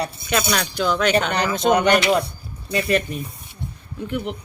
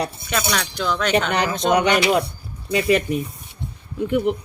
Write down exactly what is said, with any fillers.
แคปหน้าจอไว้ค่ะแคปหน้าจอไว้รวดแม่เพชรนี่มันคือ